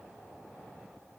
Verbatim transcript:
(no speech)